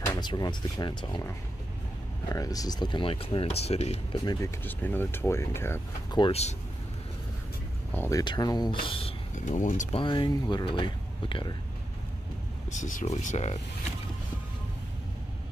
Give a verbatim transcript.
Promise we're going to the clearance aisle now. Alright, this is looking like Clearance City, but maybe it could just be another toy in cap. Of course, all the Eternals that no one's buying. Literally, look at her. This is really sad.